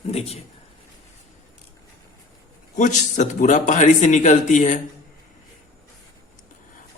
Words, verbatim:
देखिए, कुछ सतपुरा पहाड़ी से निकलती है